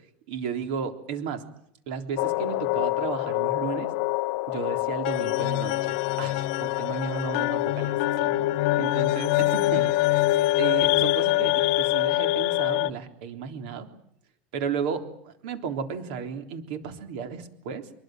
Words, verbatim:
Y yo digo, es más, las veces que me tocaba trabajar los lunes, yo decía el domingo en la noche, ay, ¿por qué mañana no habrá un apocalipsis? Entonces, eh, son cosas que, que sí las he pensado, las he imaginado, pero luego me pongo a pensar en, en qué pasaría después